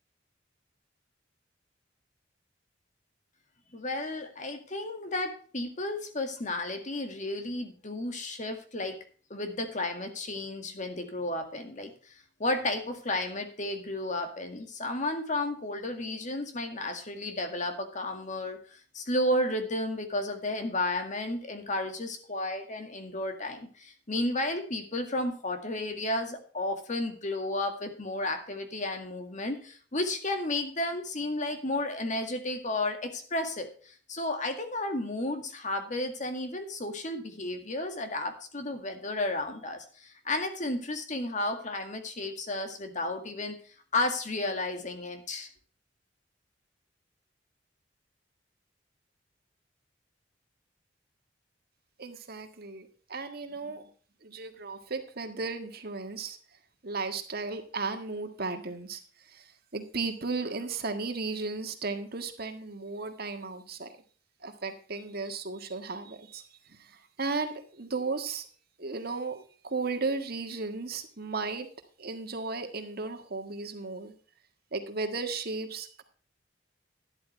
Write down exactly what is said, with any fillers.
Well, I think that people's personality really do shift like with the climate change when they grow up in. Like what type of climate they grew up in. Someone from colder regions might naturally develop a calmer, slower rhythm because of their environment encourages quiet and indoor time. Meanwhile, people from hotter areas often glow up with more activity and movement, which can make them seem like more energetic or expressive. So I think our moods, habits, and even social behaviors adapts to the weather around us. And it's interesting how climate shapes us without even us realizing it. Exactly. And you know, geographic weather influence lifestyle and mood patterns. Like people in sunny regions tend to spend more time outside, affecting their social habits. And those, you know, colder regions might enjoy indoor hobbies more. Like weather shapes